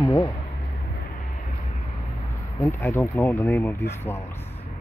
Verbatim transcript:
more, and I don't know the name of these flowers.